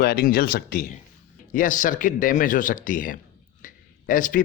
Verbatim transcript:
Wiring जल सकती है या सर्किट डैमेज हो सकती है। S P